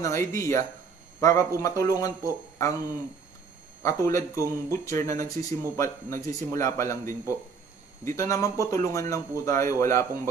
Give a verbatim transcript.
ng idea para po matulungan po ang katulad kong butcher na nagsisimula, nagsisimula pa lang din po. Dito naman po tulungan lang po tayo, wala pong